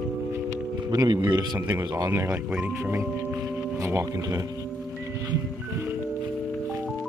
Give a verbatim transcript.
Wouldn't it be weird if something was on there, like, waiting for me? I'm walking to